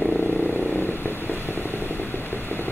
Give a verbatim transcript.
(no speech)